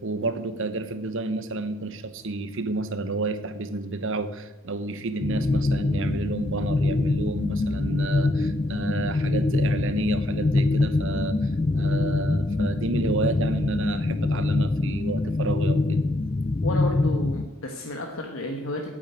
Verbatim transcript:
وبرضه كجرافيك ديزاين مثلا ممكن الشخص يفيده مثلا لو هو يفتح بيزنس بتاعه، او يفيد الناس مثلا يعمل لهم بانر، يعمل لهم مثلا آه، آه، حاجات زي اعلانيه وحاجات زي كده. ف آه، فدي من الهوايات يعني ان انا احب اتعلمها في وقت فراغي او كده. وانا برضو، بس من اكتر الهوايات